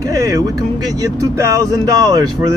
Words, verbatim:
Okay, we can get you two thousand dollars for this.